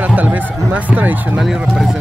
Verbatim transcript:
tal vez más tradicional y representativa.